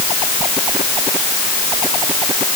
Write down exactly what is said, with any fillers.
(no speech)